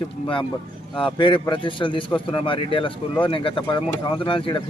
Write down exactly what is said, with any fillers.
పేరు ప్రతిష్టలు తీసుకొస్తున్నారు మా రెడ్డియాల స్కూల్లో. నేను గత పదమూడు సంవత్సరాల నుంచి ఇక్కడ